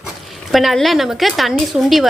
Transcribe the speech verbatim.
இப்போ நல்லா நமக்கு தண்ணி சுண்டி